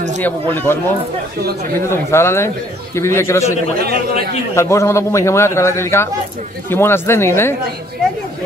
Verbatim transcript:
Siya po boleh kolmo, itu tu masalah ni. Kita dia kira sih. Kalau bos sama tu pun macam mana kalau kita kita mau nasi ni, ne?